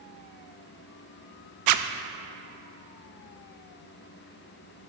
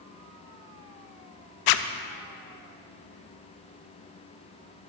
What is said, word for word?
(no speech)